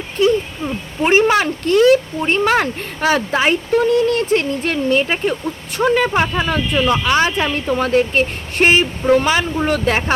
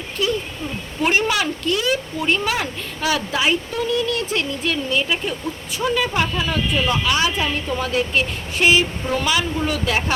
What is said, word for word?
কি পরিমাণ কি পরিমাণ দায়িত্ব নিয়ে নিয়েছে নিজের মেয়েটাকে উচ্ছন্নে পাঠানোর জন্য। আজ আমি তোমাদেরকে সেই প্রমাণগুলো দেখা